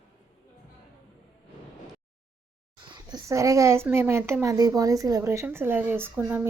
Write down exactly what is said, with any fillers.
సరే గైస్, మేమైతే మా దీపావళి సెలబ్రేషన్స్ ఇలా చేసుకున్నాం.